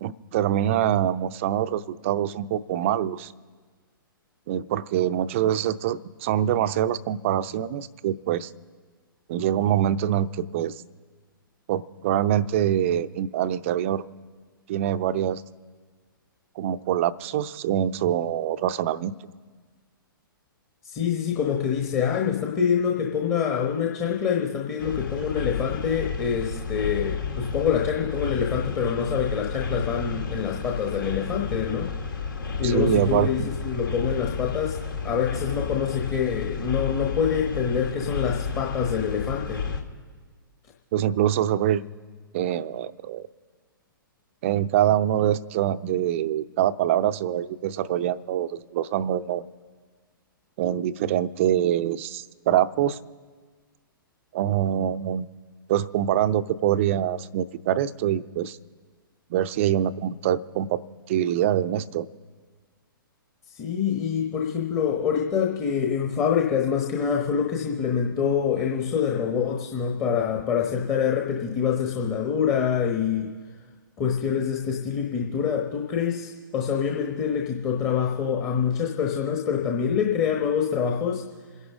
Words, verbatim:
termina mostrando resultados un poco malos, eh, porque muchas veces estas son demasiadas las comparaciones que pues llega un momento en el que pues po- probablemente in- al interior tiene varias como colapsos en su razonamiento. Sí, sí, sí, como que dice, ay, me están pidiendo que ponga una chancla y me están pidiendo que ponga un elefante, este, pues pongo la chancla y pongo el elefante, pero no sabe que las chanclas van en las patas del elefante, ¿no? Y luego Sí, si tú le aparte, dices que lo ponga en las patas, a veces no conoce que, no, no puede entender qué son las patas del elefante. pues incluso saber eh, en cada uno de estos, de cada palabra se va a ir desarrollando, desglosando en, en diferentes grafos, ah, pues comparando qué podría significar esto y pues ver si hay una compa- compatibilidad en esto. Sí, y por ejemplo, ahorita que en fábricas más que nada fue lo que se implementó el uso de robots, ¿no? Para, para hacer tareas repetitivas de soldadura y cuestiones de este estilo y pintura. ¿Tú crees? O sea, obviamente le quitó trabajo a muchas personas, pero también le crea nuevos trabajos.